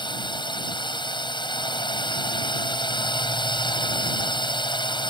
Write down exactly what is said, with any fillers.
(no speech)